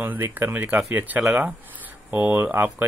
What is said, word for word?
देखकर मुझे काफ़ी अच्छा लगा और आपका